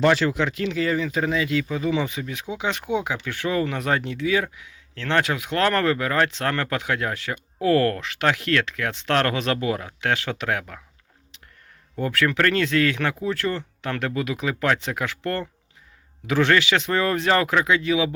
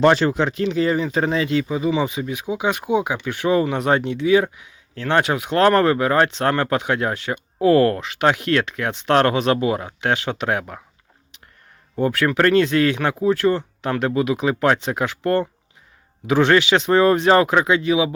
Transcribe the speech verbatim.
Бачив картинки я в інтернеті і подумав собі, скока-скока, пішов на задній двір і почав з хлама вибирати саме підходяще. О, штахетки від старого забора, те що треба. В общем, приніс я їх на кучу, там де буду клепати це кашпо. Дружище свого взяв, крокодила.